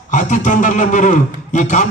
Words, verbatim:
అతి తొందరలో మీరు ఈ